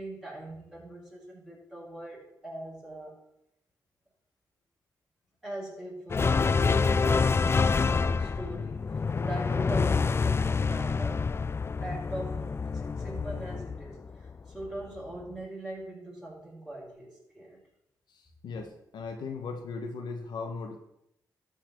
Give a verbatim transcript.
time conversation with the world as uh, as if uh, story that uh, act of witnessing, simple as it is, so turns ordinary life into something quietly scared. Yes, and I think what's beautiful is how not